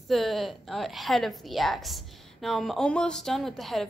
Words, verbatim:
the uh, head of the axe. Now I'm almost done with the head of